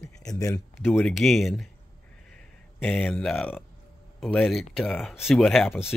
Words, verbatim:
and then do it again and uh, let it uh, see what happens.